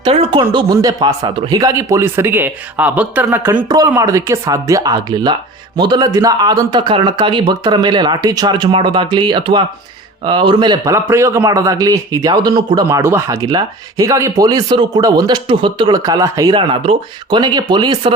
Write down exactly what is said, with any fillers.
ತಳ್ಕೊಂಡು ಮುಂದೆ ಪಾಸ್ ಆದರು. ಹೀಗಾಗಿ ಪೊಲೀಸರಿಗೆ ಆ ಭಕ್ತರನ್ನ ಕಂಟ್ರೋಲ್ ಮಾಡೋದಕ್ಕೆ ಸಾಧ್ಯ ಆಗಲಿಲ್ಲ. ಮೊದಲ ದಿನ ಆದಂಥ ಕಾರಣಕ್ಕಾಗಿ ಭಕ್ತರ ಮೇಲೆ ಲಾಠಿ ಚಾರ್ಜ್ ಮಾಡೋದಾಗಲಿ ಅಥವಾ ಅವ್ರ ಮೇಲೆ ಬಲಪ್ರಯೋಗ ಮಾಡೋದಾಗಲಿ ಇದ್ಯಾವುದನ್ನು ಕೂಡ ಮಾಡುವ ಹಾಗಿಲ್ಲ. ಹೀಗಾಗಿ ಪೊಲೀಸರು ಕೂಡ ಒಂದಷ್ಟು ಹೊತ್ತುಗಳ ಕಾಲ ಹೈರಾಣಾದರು. ಕೊನೆಗೆ ಪೊಲೀಸರ